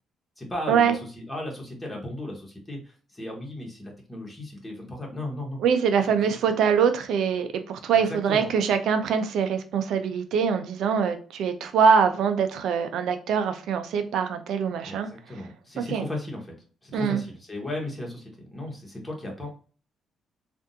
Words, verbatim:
C'est pas, heu, la Ouais. socie «Ah la société elle a bon dos, la société, c'est ah oui, mais c'est la technologie, c'est le téléphone portable». Non, non, non, Oui, c'est la c'est fameuse faute à l'autre et et pour toi, il faudrait Exactement. que chacun prenne ses responsabilités en disant, heu: «Tu es toi avant d'être, heu, un acteur influencé par un tel ou machin». Exactement. C'est OK. c'est trop facile en fait, c'est trop Mmh. facile. C'est: «Ouais, mais c'est la société». Non, c'est c'est toi qui as pas